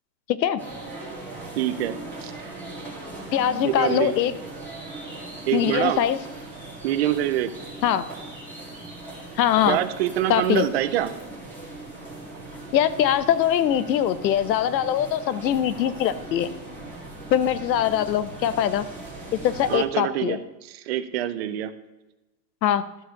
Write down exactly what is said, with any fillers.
ठीक है। ठीक है। प्याज निकाल लो एक, मीडियम साइज। मीडियम साइज एक। हाँ हाँ। प्याज को इतना कम डलता है क्या? यार प्याज तो थोड़ी मीठी होती है, ज्यादा डालोगे तो सब्जी मीठी सी लगती है, फिर मिर्च ज्यादा डाल लो, क्या फायदा। इससे अच्छा एक काफी है। एक प्याज ले लिया। हाँ